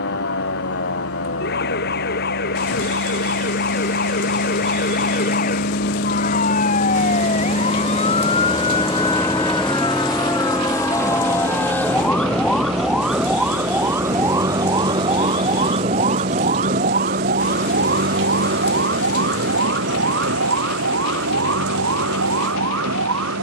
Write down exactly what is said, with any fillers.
(no speech)